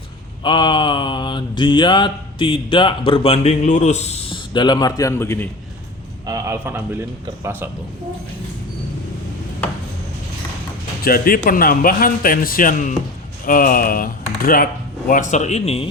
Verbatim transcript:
uh, dia tidak berbanding lurus. Dalam artian begini, uh, Alvan ambilin kertas satu. Jadi penambahan tension uh, drag washer ini